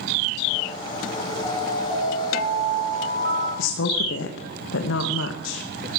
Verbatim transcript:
Spoke a bit, but not much.